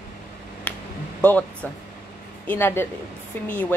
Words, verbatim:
But in a, for me,